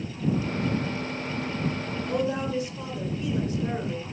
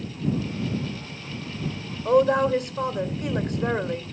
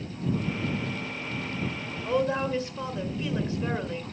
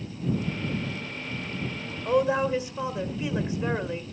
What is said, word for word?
O thou his father, Felix, verily,